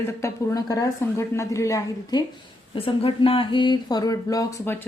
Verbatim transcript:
तक्ता पूर्ण करा. संघटना दिलेल्या आहेत इथे. संघटना आहे फॉरवर्ड ब्लॉक्स, बचत